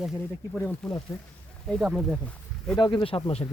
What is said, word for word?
দেখেন এটা কি পরিমাণ ফুল আছে, এইটা আপনার দেখেন, এটাও কিন্তু সাত মাসের।